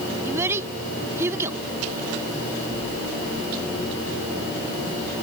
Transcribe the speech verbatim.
You ready? Here we go.